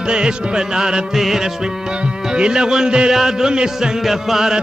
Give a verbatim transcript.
عشق بلاره تیره شوې ګیله غوندې را دومې څنګه خواره